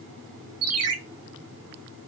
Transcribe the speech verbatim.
(no speech)